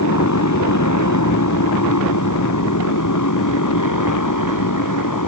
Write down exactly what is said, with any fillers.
(no speech)